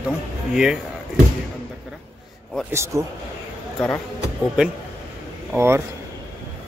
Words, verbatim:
तो ये ये अंदर करा और इसको करा ओपन और